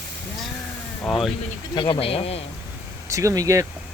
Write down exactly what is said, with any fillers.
야, 아, 잠깐만요. 지금 이게